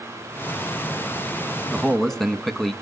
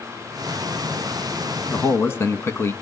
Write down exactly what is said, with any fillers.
The hole is then quickly